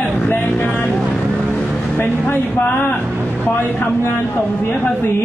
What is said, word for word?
แรงงานเป็นไฟฟ้าคอยทำงานส่งเสียภาษี